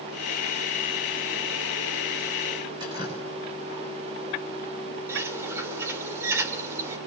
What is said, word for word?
(no speech)